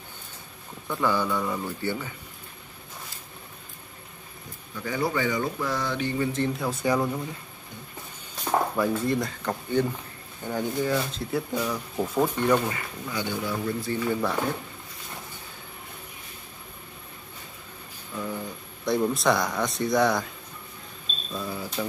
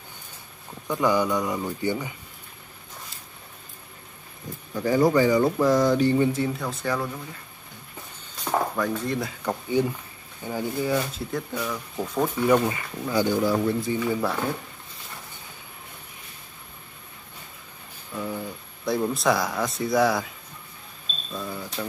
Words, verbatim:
cũng rất là, là, là nổi tiếng này. Và cái lốp này là lốp đi nguyên zin theo xe luôn các bác nhé. Vành zin này, cọc yên, hay là những cái chi tiết cổ phốt ghi đông này cũng là đều là nguyên zin nguyên bản hết. À, tay bấm xả Seiza và